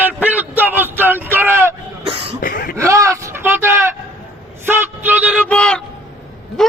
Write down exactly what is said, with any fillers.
বিরুদ্ধে অবস্থান করে রাজপথে ছাত্রদের উপর